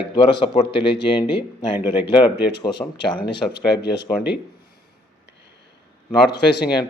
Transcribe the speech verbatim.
Like ద్వారా support తెలియజేయండి and regular updates కోసం ఛానల్ని సబ్స్క్రైబ్ చేసుకోండి. North facing entrance